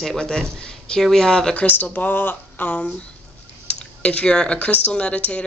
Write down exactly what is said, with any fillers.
with it. Here we have a crystal ball. Um, if you're a crystal meditator,